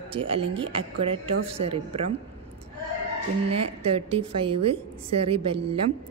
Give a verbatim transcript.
അല്ലെങ്കിൽ aqueduct of cerebrum, പിന്നെ thirty five cerebellum,